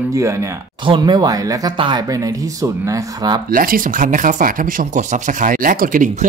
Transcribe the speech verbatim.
เหยื่อเนี่ยทนไม่ไหวและก็ตายไปในที่สุดนะครับและที่สำคัญนะครับฝากท่านผู้ชมกด ซับสไครบ์ และกดกระดิ่งเพื่อ